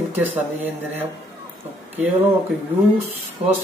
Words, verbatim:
చేస్తాను ఏంటంటే కేవలం ఒక వ్యూస్ కోసం